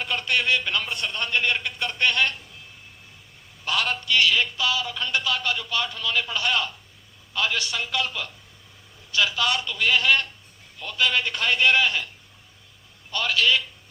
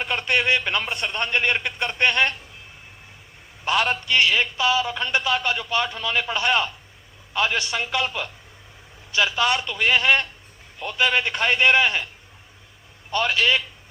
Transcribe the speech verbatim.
करते हुए विनम्र श्रद्धांजलि अर्पित करते हैं। भारत की एकता और अखंडता का जो पाठ उन्होंने पढ़ाया, आज संकल्प चरितार्थ हुए हैं, होते हुए दिखाई दे रहे हैं। और एक